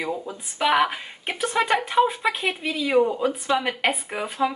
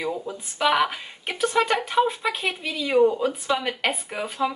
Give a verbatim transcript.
Und zwar gibt es heute ein Tauschpaket-Video und zwar mit Eske vom